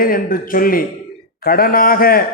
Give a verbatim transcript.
என்று சொல்லி கடனாக